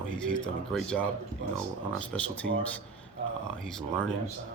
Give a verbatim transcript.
He's, he's done a great job, you know, on our special teams. Uh, he's learning